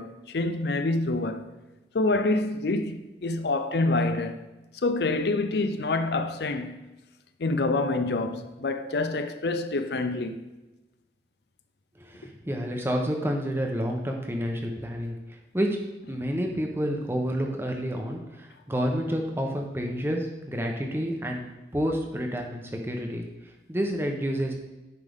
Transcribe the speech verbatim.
change may be slower. So, what is rich is often wider. So, creativity is not absent in government jobs, but just expressed differently. Yeah, let's also consider long term financial planning, which many people overlook early on. Government jobs offer pensions, gratuity, and post retirement security. This reduces